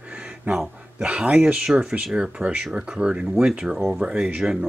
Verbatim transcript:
Now, the highest surface air pressure occurred in winter over Asia and